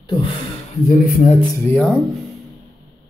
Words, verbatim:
טוב, זה לפני הצביעה.